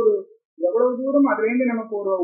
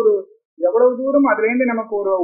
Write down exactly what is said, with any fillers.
எவ்வளவு தூரம் அதுல இருந்து நமக்கு ஒரு